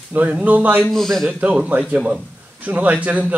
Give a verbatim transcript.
Noi nu mai nu vede, ormai mai chemăm. Și nu mai cerem de